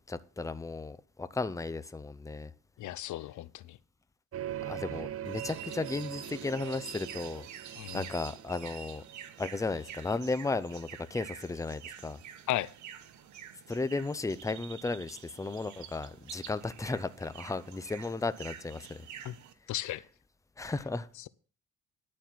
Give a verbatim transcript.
ちゃったらもう分かんないですもんね。いやそうだ本当に。あでもめちゃくちゃ現実的な話すると、うん、なんかあのあれじゃないですか、何年前のものとか検査するじゃないですか。はい。それでもしタイムトラベルしてそのものとか時間経ってなかったら、あ偽物だってなっちゃいますね。確かに